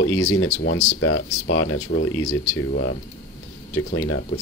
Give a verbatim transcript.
easy, and it's one spot, spot and it's really easy to um, to clean up with